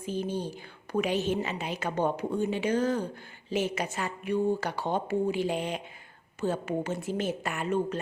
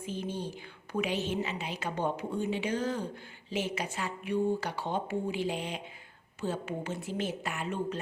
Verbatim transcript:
สี่นี่ผู้ใดเห็นอันใดก็บอกผู้อื่นนะเด้อเลขกระชัดอยู่ก็ขอปู่ดีแหละเพื่อปู่เพิ่นสิเมตตาลูก